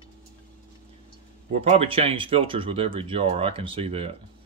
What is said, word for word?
We'll probably change filters with every jar. I can see that.